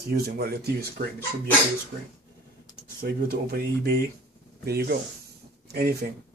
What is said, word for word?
using well your T V screen. It should be a T V screen. So if you go to open eBay, there you go. Anything.